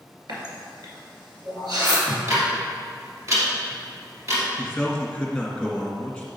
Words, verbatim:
He felt he could not go onwards.